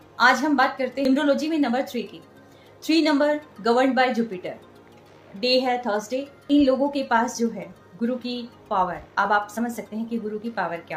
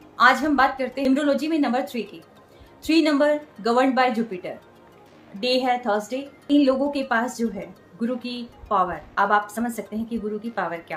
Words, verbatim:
आज हम बात करते हैं न्यूमरोलॉजी में नंबर थ्री की। Three number governed bye Jupiter, day है थर्सडे। इन लोगों के पास जो है गुरु की पावर, अब आप समझ सकते हैं कि गुरु की पावर क्या